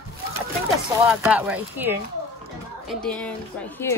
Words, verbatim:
I think that's all I got right here. And then right here.